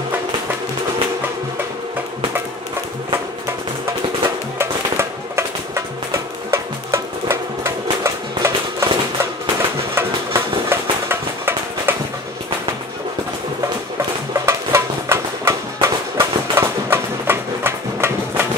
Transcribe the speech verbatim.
(no speech)